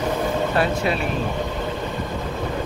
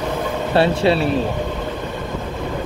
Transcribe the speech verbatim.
三千零五。